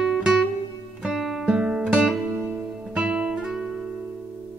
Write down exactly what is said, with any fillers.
(no speech)